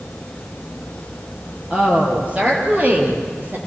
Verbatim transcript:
Oh, certainly.